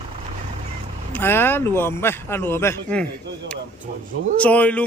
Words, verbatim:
À, nùa mẹ, à nùa mẹ. Ừ. Rồi luôn.